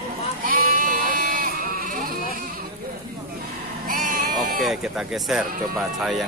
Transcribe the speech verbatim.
Oke, kita geser, coba saya